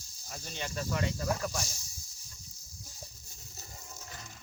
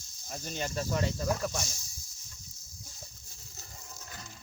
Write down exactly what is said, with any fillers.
अजून एकदा सोडायचं बरं का पाणी.